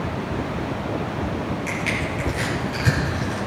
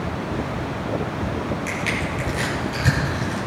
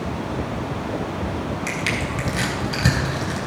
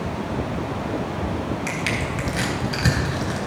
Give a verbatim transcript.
(no speech)